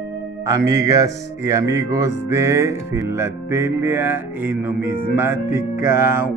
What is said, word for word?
Amigas y amigos de Filatelia y Numismática